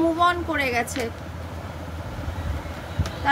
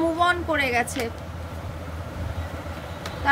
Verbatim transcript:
Move on করে গেছে।